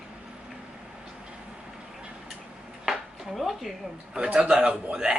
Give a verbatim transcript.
당연하지. 어, 짬도 안 하고 뭐래?